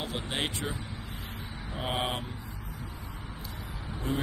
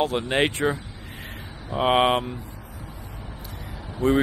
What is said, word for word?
all the nature. Um,